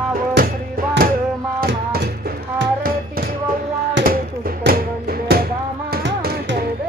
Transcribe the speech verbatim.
श्रीबाळ मामा आरती वव्वाळे तुझ कैवल्य धामा जय